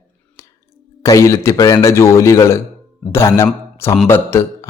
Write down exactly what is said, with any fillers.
കയ്യിലെത്തിപ്പെടേണ്ട ജോലികൾ, ധനം, സമ്പത്ത്